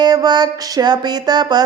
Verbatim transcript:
वक्षपितप